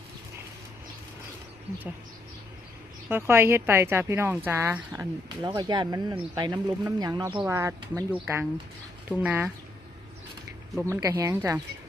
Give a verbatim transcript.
จ้ะค่อยๆเฮ็ดไปจ้าพี่น้องจ้าอันแล้วก็ญาติมันไปน้ำล้มน้ำหยังเนาะเพราะว่ามันอยู่กลางทุ่งนาลมมันกระแห้งจ้ะ